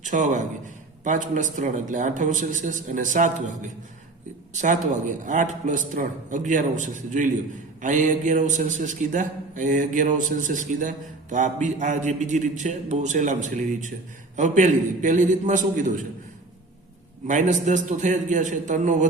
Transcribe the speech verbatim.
છ વાગે, પાંચ પ્લસ ત્રણ એટલે આઠ અંશ સેલ્સિયસ, અને સાત વાગે સાત વાગે આઠ પ્લસ ત્રણ અગિયાર અંશ સેલ્સિયસ. જોઈ લ્યો, અહીંયા અગિયાર અંશ સેલ્સિયસ કીધા, અહીંયા અગિયાર અંશ સેલ્સિયસ કીધા. તો આ બી આ જે બીજી રીત છે બહુ સહેલામાં સહેલી રીત છે. હવે પહેલી રીત પહેલી રીતમાં શું કીધું છે? માઇનસ દસ તો થઈ જ ગયા છે, ત્રણનો